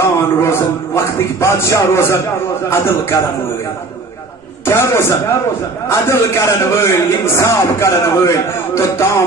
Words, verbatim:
रोजन वक्त की बादशाह रोजन अदल करन वल क्या रोजन अदल करन वल इंसाफ करन वल तो